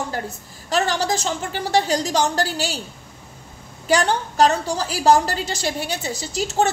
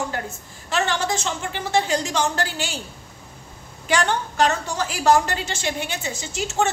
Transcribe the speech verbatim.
Boundaries, কারণ আমাদের সম্পর্কের মধ্যে হেলদি বাউন্ডারি নেই। কেন? কারণ তোমার এই বাউন্ডারিটা সে ভেঙেছে, সে চিট করে